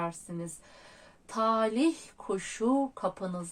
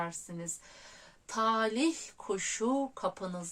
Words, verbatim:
dersiniz. Talih kuşu kapınızda.